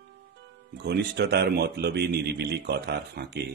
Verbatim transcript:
ঘনিষ্ঠতার মতলবী নিরিবিলি কথার ফাঁকে